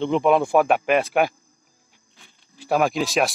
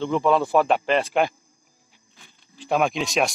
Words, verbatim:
do grupo lá do Foto da Pesca. Estamos aqui nesse